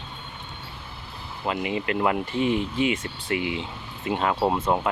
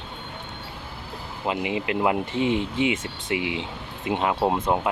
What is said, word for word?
วันนี้เป็นวันที่ยี่สิบสี่สิงหาคมสองพัน